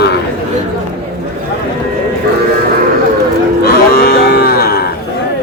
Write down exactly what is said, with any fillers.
(no speech)